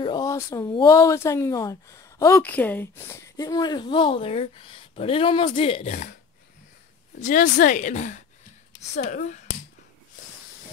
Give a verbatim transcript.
You're awesome. Whoa, it's hanging on. Okay. Didn't want it to fall there, but it almost did. Just saying. So...